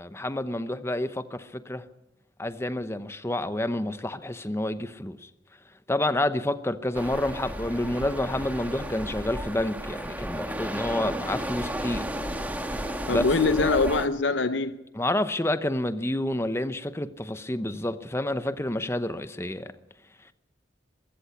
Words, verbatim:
محمد ممدوح بقى ايه فكر في فكره، عايز يعمل زي مشروع او يعمل مصلحه بحيث ان هو يجيب فلوس. طبعا قعد يفكر كذا مره. محمد بالمناسبه محمد ممدوح كان شغال في بنك، يعني كان المفروض ان هو معاه فلوس كتير. طب وايه اللي بس زنقه بقى الزنقه دي؟ معرفش بقى كان مديون ولا ايه، مش فاكر التفاصيل بالظبط، فاهم؟ انا فاكر المشاهد الرئيسيه يعني.